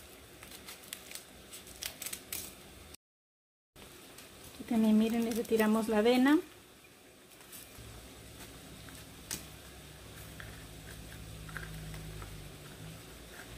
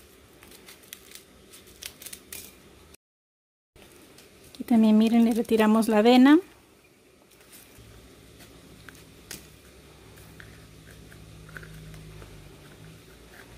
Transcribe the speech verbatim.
Y también miren, le retiramos la avena.